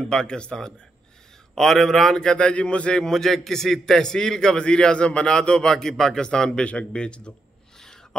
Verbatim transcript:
पाकिस्तान है। और इमरान कहता है जी मुझे मुझे किसी तहसील का वजीर आज़म बना दो, बाकी पाकिस्तान बेशक बेच दो।